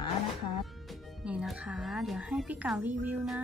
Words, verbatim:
นะคะนี่นะคะเดี๋ยวให้พี่เก๋ารีวิวนะ